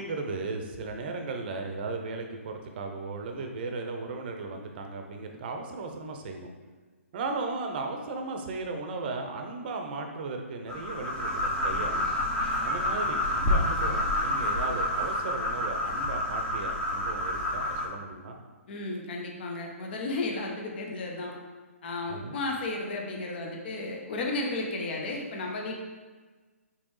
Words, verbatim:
அப்படிங்கிறது சில நேரங்களில் ஏதாவது வேலைக்கு போகிறதுக்காகவோ அல்லது வேறு ஏதாவது உறவினர்கள் வந்துட்டாங்க அப்படிங்கிறதுக்கு அவசர அவசரமாக செய்வோம். ஆனாலும் அந்த அவசரமாக செய்கிற உணவை அன்பாக மாற்றுவதற்கு நிறைய வழிமுறைகள் கையாளும். அந்த மாதிரி இந்த அனுபவம் நீங்கள் ஏதாவது அவசர உணவை அன்பாக மாற்றிய அனுபவம் இருக்கா சொல்ல முடியுமா? ம். கண்டிப்பாங்க. முதல்ல எல்லாத்துக்கும் தெரிஞ்சது தான். ஆ உப்மா செய்றது அப்படிங்கிறது வந்துட்டு உறவினர்களுக்கு கிடையாது. இப்ப நம்ம வீட்